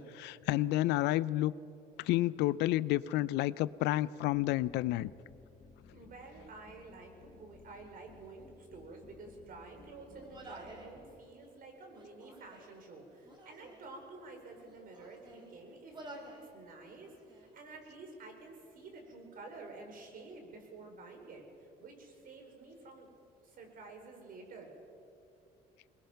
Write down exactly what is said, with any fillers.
and then arrive looking totally different, like a prank from the internet. Well, I like to go I like going to stores because trying clothes in the trial room feels like a mini fashion show. And I talk to myself in the mirror thinking if it looks nice and at least I can see the true color and shade before buying it, which saves me from surprises later.